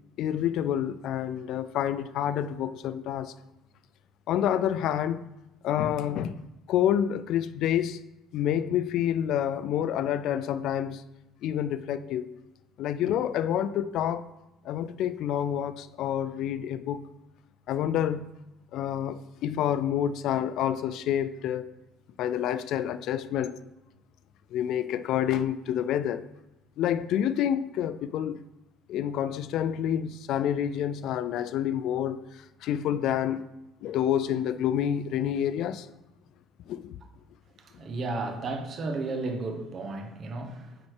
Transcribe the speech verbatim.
irritable and uh, find it harder to focus on tasks. On the other hand, uh, cold, crisp days make me feel uh, more alert and sometimes even reflective. Like, you know, I want to talk, I want to take long walks or read a book. I wonder uh, if our moods are also shaped uh, by the lifestyle adjustment we make according to the weather. Like, do you think uh, people in consistently sunny regions are naturally more cheerful than those in the gloomy, rainy areas? Yeah, that's a really good point, you know.